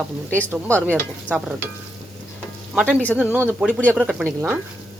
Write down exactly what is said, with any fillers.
சாப்பிடணும். டேஸ்ட் ரொம்ப அருமையாக இருக்கும் சாப்பிட்றதுக்கு. மட்டன் பீஸ் வந்து இன்னும் கொஞ்சம் பொடி பொடியாக கூட கட் பண்ணிக்கலாம்.